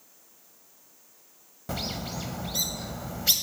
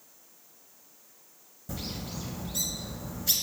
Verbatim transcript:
(no speech)